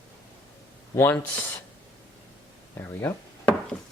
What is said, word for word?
once, there we go.